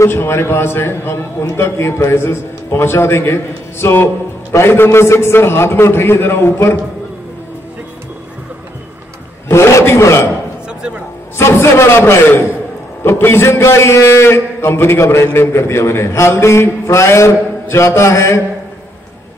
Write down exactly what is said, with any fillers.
कुछ हमारे पास है, हम उन तक ये प्राइजेस पहुंचा देंगे। सो प्राइज नंबर सिक्स सर, हाथ में उठाइए जरा ऊपर। बहुत ही बड़ा, सबसे बड़ा सबसे बड़ा प्राइज तो पिजन का, ये कंपनी का ब्रांड नेम कर दिया मैंने, हेल्दी फ्रायर जाता है